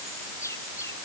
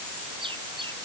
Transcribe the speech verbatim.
(no speech)